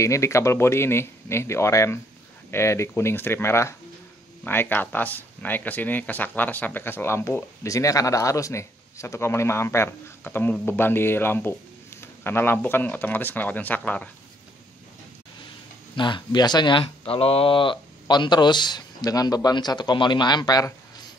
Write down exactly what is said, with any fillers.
Ini di kabel body ini, nih di oranye, eh di kuning strip merah, naik ke atas, naik ke sini ke saklar sampai ke lampu. Di sini akan ada arus nih, satu koma lima ampere, ketemu beban di lampu. Karena lampu kan otomatis ngelewatin saklar. Nah, biasanya kalau on terus dengan beban satu koma lima ampere,